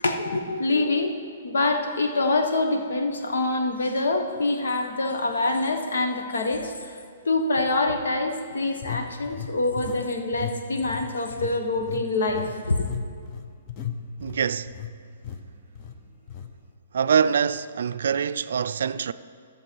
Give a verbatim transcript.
living, but it also depends on whether we have the awareness and the courage to prioritize these actions over the endless demands of the routine life. Yes, awareness and courage are central.